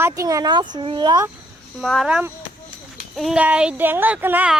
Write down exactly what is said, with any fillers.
பார்த்தீங்கன்னா ஃபுல்லாக மரம். இங்கே இது எங்கே இருக்குன்னா